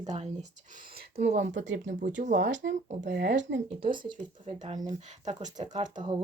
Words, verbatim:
відповідальність. Тому вам потрібно бути уважним, обережним і досить відповідальним. Також ця карта говорить